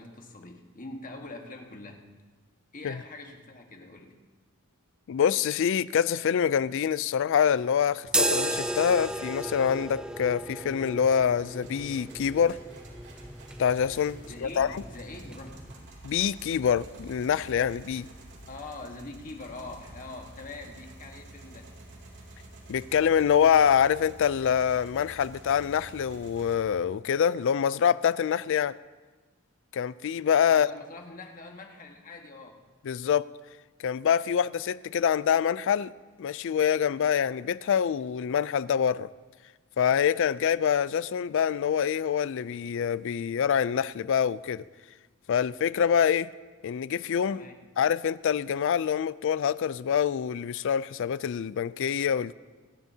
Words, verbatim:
القصه دي، انت اول افلام كلها، ايه اخر حاجه شفتها كده؟ قول لي. بص، في كذا فيلم جامدين الصراحة، اللي هو آخر فترة دي شفتها. في مثلا عندك آه، في فيلم اللي هو ذا بي كيبر بتاع جاسون، ذا سمعت ايه عنه؟ ذا ايه؟ بي كيبر، النحل يعني، بي. اه ذا بي كيبر، اه اه تمام. بيحكي عن ايه الفيلم ده؟ بيتكلم ان هو عارف انت المنحل بتاع النحل و- وكده، اللي هو المزرعة بتاعت النحل يعني. كان في اه بقى، المزرعه النحل، اه المنحل العادي، اه. بالظبط. كان بقى في واحدة ست كده عندها منحل ماشي، وهي جنبها يعني بيتها والمنحل ده بره. فهي كانت جايبة جاسون بقى ان هو ايه، هو اللي بي بيرعي النحل بقى وكده. فالفكرة بقى ايه، ان جه في يوم، ايوه. عارف انت الجماعة اللي هم بتوع الهاكرز بقى، واللي بيسرقوا الحسابات البنكية